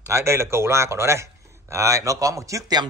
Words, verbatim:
Đấy, đây là cầu loa của nó đây. Đấy, nó có một chiếc tem